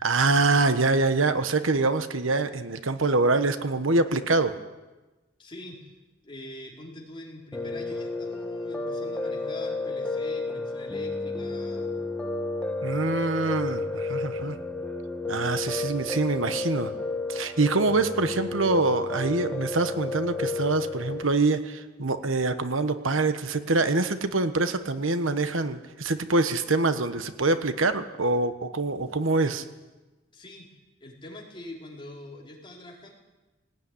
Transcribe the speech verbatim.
Ah, ya, ya, ya. O sea que digamos que ya en el campo laboral es como muy aplicado. Sí, eh, ponte tú en primer año ya estamos empezando a manejar P L C, conexión eléctrica. Mm, ujú, ujú. Ah, sí, sí, me- sí, me imagino. ¿Y cómo ves, por ejemplo, ahí me estabas comentando que estabas, por ejemplo, ahí mo- eh, acomodando pallets, etcétera? ¿En este tipo de empresa también manejan este tipo de sistemas donde se puede aplicar o, o cómo, o cómo es? Sí, el tema es que cuando yo estaba trabajando